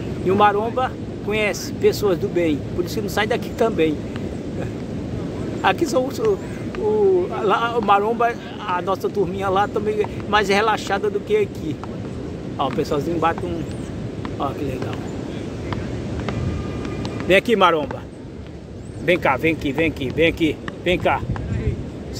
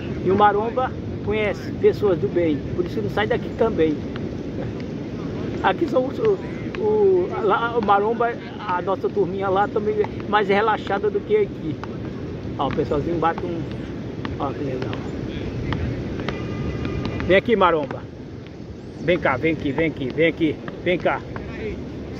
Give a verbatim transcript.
E o maromba conhece pessoas do bem, por isso não sai daqui também. Aqui são os, o, o, lá, o maromba, a nossa turminha lá também é mais relaxada do que aqui. Ó, o pessoalzinho bate um... Ó, que legal. Vem aqui, maromba. Vem cá, vem aqui, vem aqui, vem aqui, vem cá.